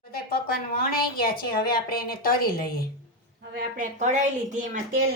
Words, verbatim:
બધા પકવાન વણાઈ ગયા છે. હવે આપણે એને તળી લઈએ. હવે આપણે કઢાઈ લીધી, એમાં તેલ